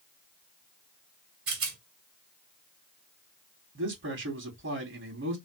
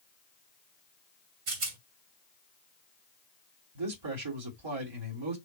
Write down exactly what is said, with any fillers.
This pressure was applied in a most